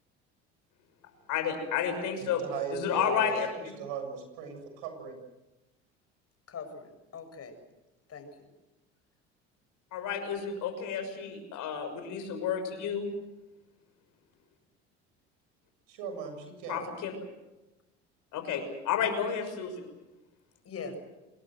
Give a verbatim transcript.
I didn't. I didn't think so. Is it all right? Mister Hart was praying for covering. Covering. Okay. Thank you. All right. Is it okay if she uh, release a word to you? Sure, Mom. She can. Prophet Kim. Okay. All right. Go ahead, Susan. Yeah.